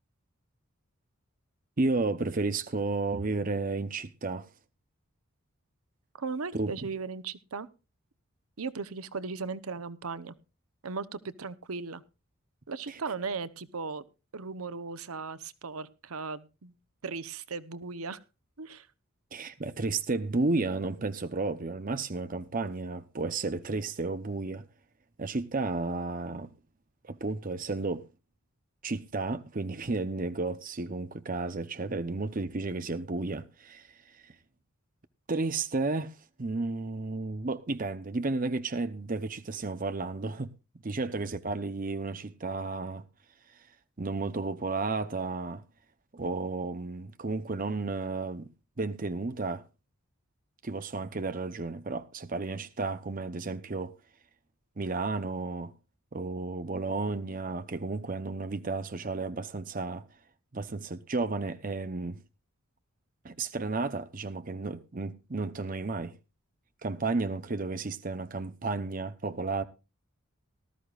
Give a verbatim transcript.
Io preferisco vivere in città. Come mai ti Tu? piace vivere in città? Io preferisco decisamente la campagna, è molto più tranquilla. La città non è tipo rumorosa, sporca, triste, buia. Beh, triste e buia non penso proprio. Al massimo la campagna può essere triste o buia. La città, appunto, essendo città, quindi piena di negozi, comunque case, eccetera, è molto difficile che sia buia. Triste? Mm, boh, dipende, dipende da che, c'è- da che città stiamo parlando. Di certo che se parli di una città non molto popolata o mm, comunque non eh, ben tenuta, ti posso anche dare ragione, però se parli di una città come ad esempio Milano o Bologna, che comunque hanno una vita sociale abbastanza, abbastanza giovane e mm, sfrenata, diciamo che no- non non ti annoi mai. Campagna, non credo che esista una campagna popolata.